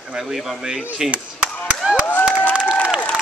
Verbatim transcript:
and I leave on May eighteenth.